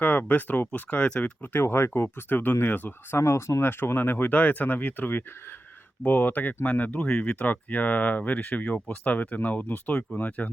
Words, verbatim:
така швидко опускається, відкрутив гайку, опустив донизу. Саме основне, що вона не гойдається на вітрові, бо так як в мене другий вітрак, я вирішив його поставити на одну стойку, натягнути.